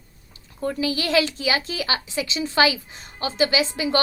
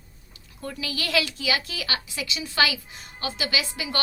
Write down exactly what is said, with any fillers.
court ने ये held किया कि section five of the waste Bengal